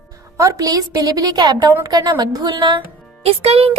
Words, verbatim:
और प्लीज बिलीबिली का app download करना मत भूलना। इसका लिंक